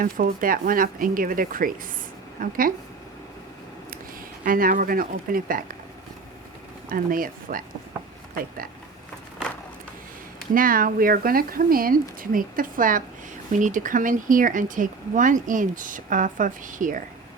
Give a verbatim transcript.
and fold that one up and give it a crease. Okay, and now we're going to open it back up and lay it flat like that. Now we are going to come in to make the flap. We need to come in here and take one inch off of here.